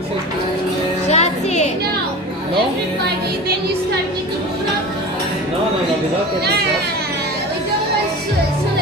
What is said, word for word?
That's it. No. No? Everybody, then you start making stuff. No, no, no, we don't get the stuff.